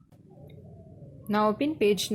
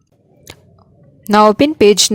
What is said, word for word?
Now open page